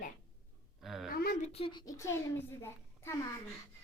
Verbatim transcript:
Evet. Ama bütün iki elimizi de tamamını.